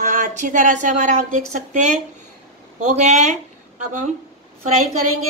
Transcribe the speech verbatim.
हाँ, अच्छी तरह से हमारा आप देख सकते हैं हो गया है। अब हम फ्राई करेंगे।